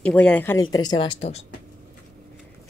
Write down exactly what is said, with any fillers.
y voy a dejar el tres de bastos.